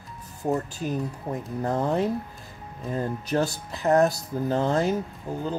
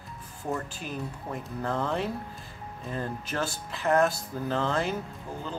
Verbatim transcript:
fourteen point nine, and just past the nine a little